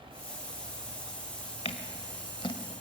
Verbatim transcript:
(no speech)